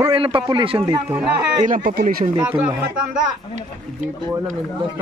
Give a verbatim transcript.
Pero ilang population dito? Ilang population dito lahat? Hindi ko alam.